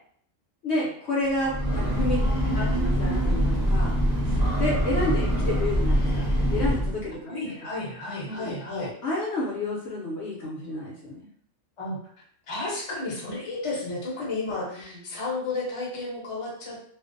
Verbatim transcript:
でこれが踏みがってますよとかで選んできてくれるじゃないですか。選んで届けてください。はいはいはいはいはい。ああいうのも利用するのもいいかもしれないですよね。あ、確かにそれいいですね。特に今、産後で体型も変わっちゃっ